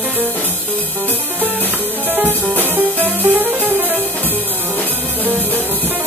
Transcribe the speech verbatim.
(no speech)